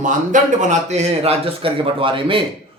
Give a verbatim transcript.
मानदंड बनाते हैं राजस्व कर के बंटवारे में,